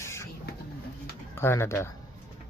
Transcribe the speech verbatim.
Canada.